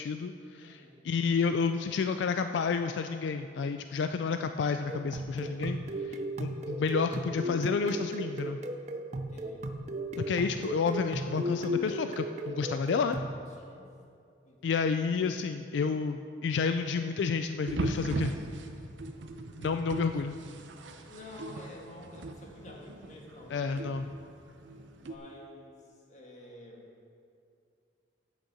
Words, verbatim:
sentido. E eu, eu sentia que eu era capaz de gostar de ninguém. Aí, tipo, já que eu não era capaz na minha cabeça de gostar de ninguém, o melhor que eu podia fazer era eu gostar de mim, entendeu? Porque aí, tipo, eu obviamente estava alcançando a pessoa, porque eu gostava dela, né? E aí, assim, eu e já iludi muita gente, mas depois fazer o quê? Não, não me orgulho. É, não.